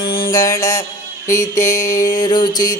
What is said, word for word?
ಮಂಗಳ ಹಿತೇ ರುಚಿ